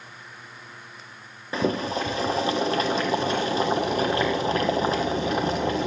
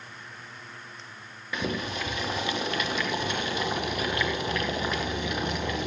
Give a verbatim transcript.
(no speech)